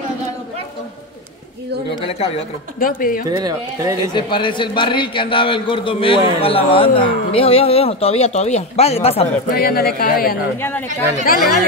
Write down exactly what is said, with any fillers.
Yo creo que le cabe otro. Dos pidió. Ese parece el barril que andaba el gordo medio bueno. Para la banda. Viejo, viejo, viejo, todavía, todavía. Vale, no, pasa. No, ya no le cabe, ya no. Ya no le cabe. Dale, dale.